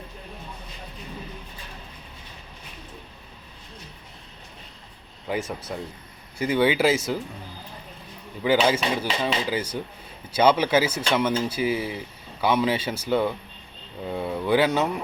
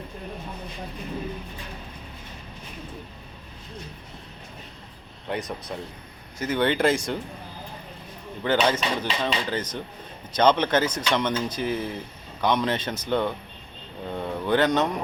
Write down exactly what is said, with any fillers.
Rice ఒకసారి ఇది white rice, ఇప్పుడే రాగి సంగటి చూసాము. వైట్ రైస్ చేపల కర్రీస్కి సంబంధించి కాంబినేషన్స్లో వరి అన్నం